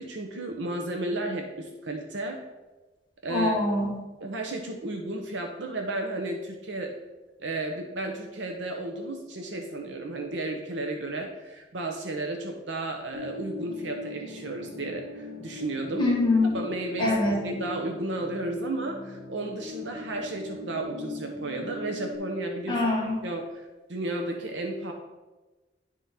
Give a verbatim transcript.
Çünkü malzemeler hep üst kalite. Eee, Aa. her şey çok uygun fiyatlı ve ben hani Türkiye eee, ben Türkiye'de olduğumuz için şey sanıyorum hani diğer ülkelere göre bazı şeylere çok daha eee, uygun fiyata erişiyoruz diye Hı düşünüyordum. hı. Tamam meyveyi Evet. sebzeyi daha uyguna alıyoruz ama onun dışında her şey çok daha ucuz Japonya'da ve Japonya biliyorsun Aa. dünyadaki en pahalı